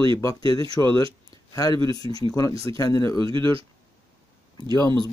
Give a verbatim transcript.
Bakteride çoğalır. Her virüsün çünkü konaklısı kendine özgüdür. Cevabımız